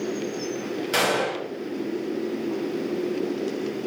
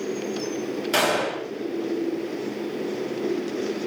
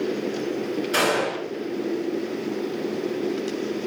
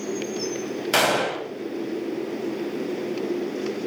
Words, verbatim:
(no speech)